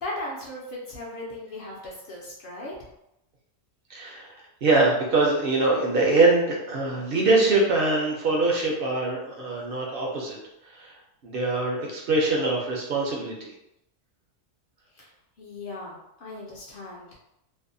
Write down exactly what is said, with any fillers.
That answer fits everything we have discussed, right? Yeah, because you know, in the end, uh, leadership and followership are uh, not opposite. They are expression of responsibility. Yeah, I understand.